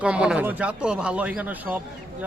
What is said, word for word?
কম মনে হলো। জাতও ভালো, এখানে সব